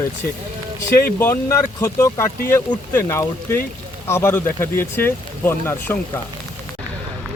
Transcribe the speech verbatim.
হয়েছে। সেই বন্যার ক্ষত কাটিয়ে উঠতে না উঠতেই আবারও দেখা দিয়েছে বন্যার শঙ্কা।